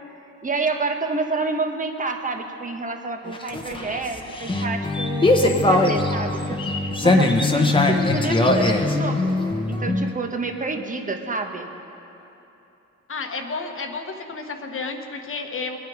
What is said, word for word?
E aí agora eu tô começando a me movimentar, sabe? Tipo, em relação a pensar em projetos, pensar, tipo... Music volume. Sending the sunshine into your ears. Então, tipo, eu tô meio perdida, sabe? Ah, é bom, é bom você começar a fazer antes, porque eu